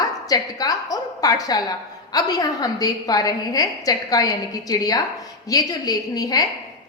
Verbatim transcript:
चटका और पाठशाला। अब यहाँ हम देख पा रहे हैं चटका यानी कि चिड़िया। ये जो लेखनी है